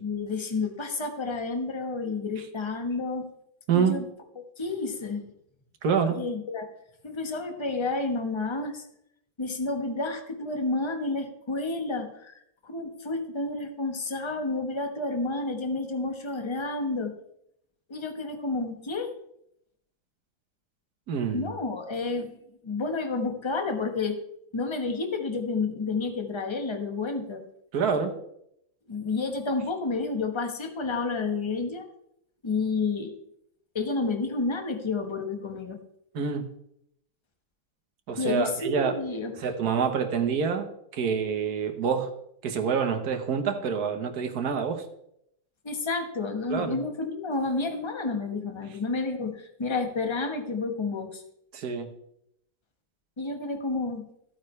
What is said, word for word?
y diciendo, pasa para adentro y gritando. Mm. Y yo, ¿qué hice? Claro. Y empezó a me pegar y nomás, diciendo, olvidaste a tu hermana en la escuela. ¿Cómo fuiste tan irresponsable? Olvidaste a tu hermana, ella me llamó llorando. Y yo quedé como, ¿qué? Mm. No, eh, vos no ibas a buscarla porque no me dijiste que yo tenía que traerla de vuelta. Claro. Y ella tampoco me dijo, yo pasé por la aula de ella y ella no me dijo nada que iba a volver conmigo. Mm. O sea, sí, ella, o sea, tu mamá pretendía que vos, que se vuelvan ustedes juntas, pero no te dijo nada a vos. Exacto, no, claro. No fue mi mamá, mi hermana no me dijo nada, no me dijo, mira, espérame que voy con vos. Sí. Y yo quedé como,